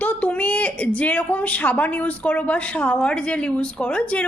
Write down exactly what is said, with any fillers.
তো তুমি যেরকম সাবান ইউজ করো বা শাওয়ার জেল ইউজ করো, যে